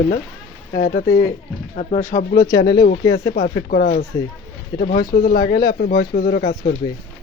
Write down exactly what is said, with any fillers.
না, এটাতে আপনার সবগুলো চ্যানেলে ওকে আছে, পারফেক্ট করা আছে। এটা ভয়েস প্রসেসর লাগালে আপনার ভয়েস প্রসেসরও কাজ করবে।